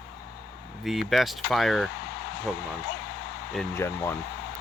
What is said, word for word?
the best fire Pokemon in Gen one.